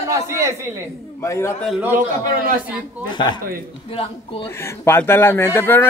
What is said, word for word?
No así decirle. Imagínate el loco. Loco, pero no así. De tanto ir. Gran cosa. Falta la mente, pero no